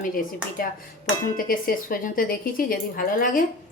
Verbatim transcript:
আমি রেসিপিটা প্রথম থেকে শেষ পর্যন্ত দেখিয়েছি, যদি ভালো লাগে